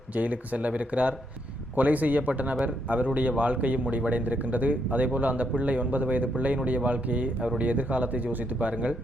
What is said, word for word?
ஜெயிலுக்கு செல்லவிருக்கிறார். கொலை செய்யப்பட்ட நபர் அவருடைய வாழ்க்கையும் முடிவடைந்திருக்கின்றது. அதேபோல் அந்த பிள்ளை ஒன்பது வயது பிள்ளையினுடைய வாழ்க்கையை அவருடைய எதிர்காலத்தை யோசித்து பாருங்கள்.